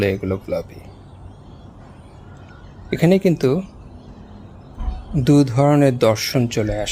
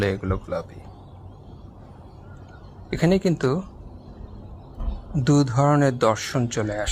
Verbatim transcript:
এগুলো গোলাপি। এখানে কিন্তু দু ধরনের দর্শন চলে আসে।